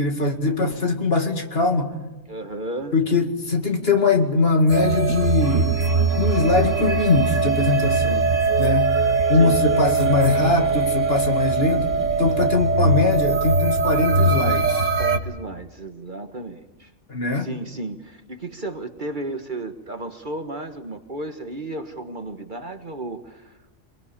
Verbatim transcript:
Querer fazer para fazer com bastante calma, Aham. porque você tem que ter uma, uma média de um slide por minuto de apresentação, né? Um você passa mais rápido, outro você passa mais lento. Então, para ter uma média, tem que ter uns quarenta slides, quarenta slides, exatamente. né? Sim, sim. E o que que você teve aí? Você avançou mais alguma coisa aí? Achou alguma novidade? Ou